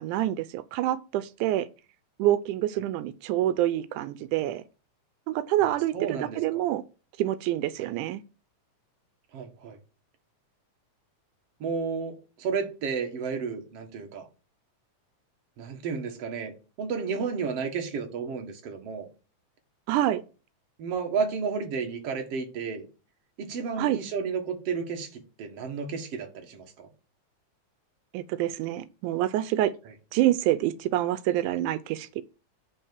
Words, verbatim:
ないんですよ。カラッとして、ウォーキングするのにちょうどいい感じで、なんかたあ、だ歩いてそうるだけでなんですか。も気持ちいいんですよね。はいはい。もう、それっていわゆる、なんというか、なんて言うんですかね、ほんとに日本にはない景色だと思うんですけども、はい。ま、ワーキングホリデーに行かれていて、一番はい。印象に残ってる景色って何の景色だったりしますか？えっとですね、もう私がはい。人生で一番忘れられない景色。